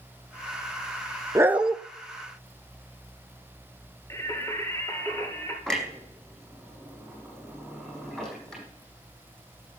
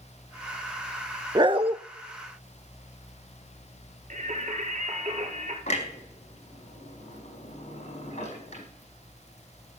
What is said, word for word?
(no speech)